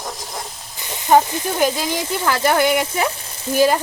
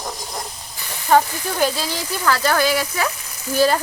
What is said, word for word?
সব কিছু ভেজে নিয়েছি, ভাজা হয়ে গেছে, ধুয়ে রাখা